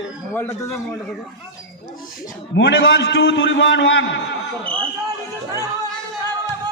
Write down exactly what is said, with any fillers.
মনিগঞ্জ two তুরিবান one.